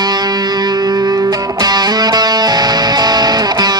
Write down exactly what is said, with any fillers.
(no speech)